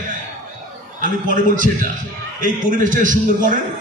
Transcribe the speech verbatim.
আমি পরে বলছি, এটা এই পরিবেশটাকে সুন্দর করেন।